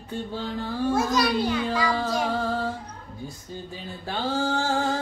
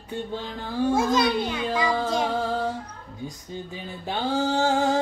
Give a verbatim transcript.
बनाया जिस दिन दा